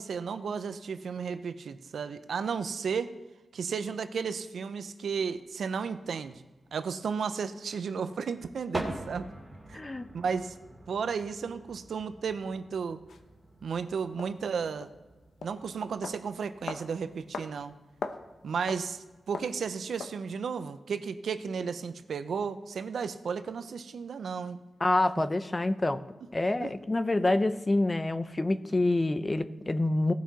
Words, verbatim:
Eu não gosto de assistir filme repetido, sabe? A não ser que seja um daqueles filmes que você não entende. Aí eu costumo assistir de novo pra entender, sabe? Mas fora isso, eu não costumo ter muito, muito, muita... Não costuma acontecer com frequência de eu repetir, não. Mas por que, que você assistiu esse filme de novo? O que, que, que, que nele assim te pegou? Você me dá spoiler que eu não assisti ainda não, hein? Ah, pode deixar então. É que na verdade assim, né, é um filme que ele é